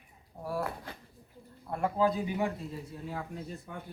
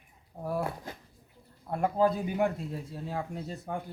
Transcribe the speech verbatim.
આ લકવા જે બીમાર થઈ જાય છે અને આપણે જે શ્વાસ